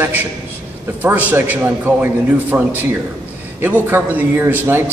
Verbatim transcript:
sections. The first section I'm calling the New Frontier. It will cover the years nineteen